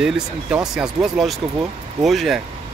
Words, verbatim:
deles. Então assim, as duas lojas que eu vou hoje é